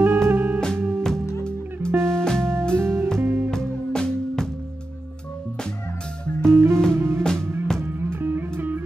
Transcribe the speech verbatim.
(no speech)